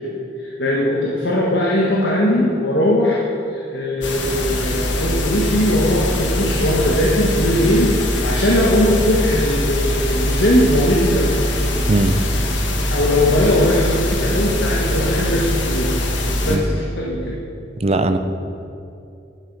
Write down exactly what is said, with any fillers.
لان كنت بتفرغ بقى اي طاقه عندي واروح، آه، اخد دروسي واروح اخش برضه اذاكر كل يوم عشان اقوم الصبح الجيم وظيفه ثابته. مم. او لو ورايا ورايا تاسك تعمله ساعات ببقى قادر أمشي في اليوم. بس مش اكتر من كده. لا انا